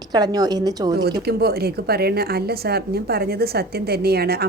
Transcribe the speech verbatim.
കളഞ്ഞോ എന്ന് ചോദിക്കുമ്പോൾ രഘു പറയണ, അല്ല സാർ, ഞാൻ പറഞ്ഞത് സത്യം തന്നെയാണ്.